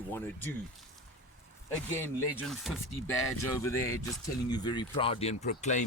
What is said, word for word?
want to do. Again, Legend fifty badge over there, just telling you very proudly and proclaiming